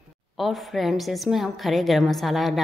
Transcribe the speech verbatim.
और फ्रेंड्स इसमें हम खड़े गरम मसाला